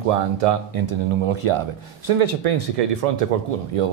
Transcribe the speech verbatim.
cinquanta entri nel numero chiave. Se invece pensi che hai di fronte a qualcuno, io